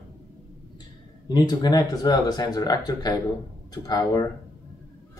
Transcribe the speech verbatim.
You need to connect as well the sensor actor cable to power